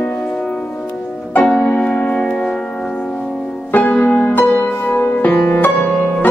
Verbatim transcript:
(no speech)